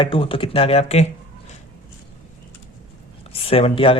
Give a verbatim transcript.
To तो कितने आ गए आपके सेवेंटी आ गए।